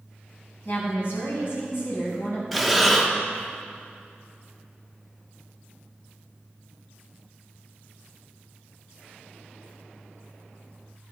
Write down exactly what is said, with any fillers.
Now, the Missouri is considered one of the